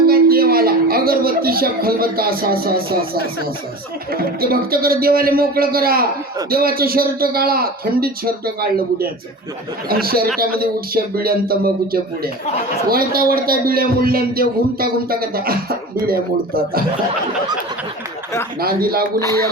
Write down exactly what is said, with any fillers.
देवाला अगरबत्ती शब खलबत्ता असा असा असा असा असा असा ते भक्त करत देवाला मोकळं करा. देवाचं शर्ट काढा. थंडीत शर्ट काढलं बुड्याचं आणि शर्टामध्ये उठशा बिड्या तंबाखूच्या पुड्या वळता वळता बिड्या मुडल्यान देव घुमता घुमता करता बिड्या मोडतात. नांदी लागून